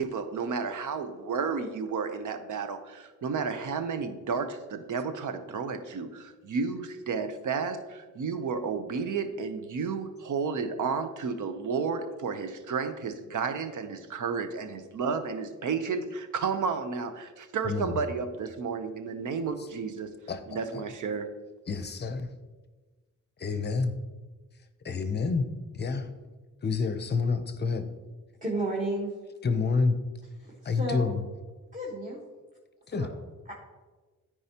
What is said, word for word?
give up, no matter how worried you were in that battle, no matter how many darts the devil tried to throw at you, you steadfast, you were obedient, and you holded on to the Lord for his strength, his guidance, and his courage, and his love, and his patience. Come on now. Stir somebody up this morning in the name of Jesus. That's my share. Yes, sir. Amen. Amen. Yeah. Who's there? Someone else. Go ahead. Good morning. Good morning. How so, you doing? Good, and you? Good. So,